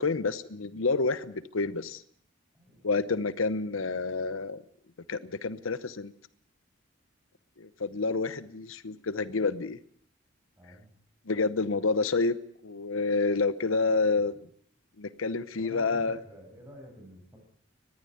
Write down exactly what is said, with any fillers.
كوين بس، بدولار واحد بيتكوين بس. وقت ما كان آه، كان- ده كان ب ثلاثة سنت. فدولار واحد دي شوف كده هتجيب قد ايه. أيوة. بجد الموضوع ده شيق، ولو كده نتكلم فيه طب انت بقى. ايه رأيك ان الصفقة